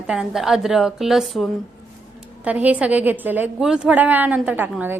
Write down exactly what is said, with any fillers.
त्यानंतर अद्रक, लसूण, तर हे सगळे घेतलेले आहे. गुळ थोड्या वेळानंतर टाकणार आहे.